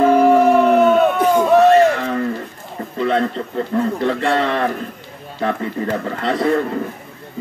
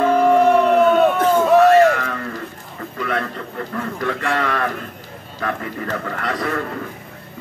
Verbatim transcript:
Pukulan cukup menggelegar tapi tidak berhasil